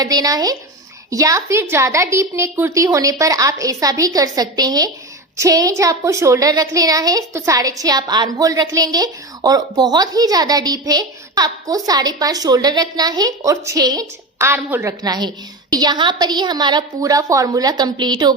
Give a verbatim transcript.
देना है, या फिर ज्यादा डीप नेक कुर्ती होने पर आप ऐसा भी कर सकते हैं। छह इंच आपको शोल्डर रख लेना है, तो साढ़े छह आप आर्म होल रख लेंगे, और बहुत ही ज्यादा डीप है आपको साढ़े पांच शोल्डर रखना है और छह इंच आर्म होल रखना है। यहाँ पर ये हमारा पूरा फॉर्मूला कंप्लीट हो